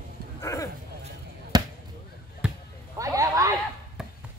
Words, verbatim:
ไปแกไป